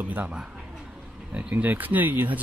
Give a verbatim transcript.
입니다. 굉장히 큰 얘기긴 하지만